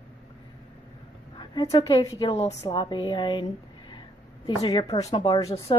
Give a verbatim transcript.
It's okay if you get a little sloppy. I mean, these are your personal bars of soap.